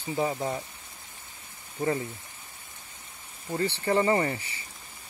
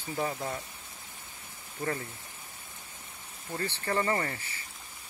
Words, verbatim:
da, da por ali. Por isso que ela não enche.